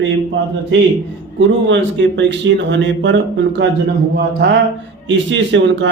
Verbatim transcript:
प्रेम पात्र थे। कुरु वंश के परीक्षित होने पर उनका जन्म हुआ था, इसी से उनका